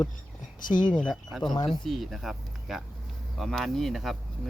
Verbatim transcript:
ซีนี่แหละประมาณซีนะครับกะประมาณนี้นะครับ